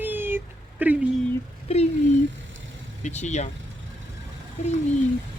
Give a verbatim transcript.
Привіт, привіт, привіт. Ти чия? Привіт.